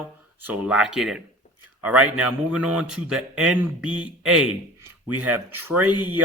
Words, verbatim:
so lock it in. All right, now moving on to the N B A. We have Trae Young.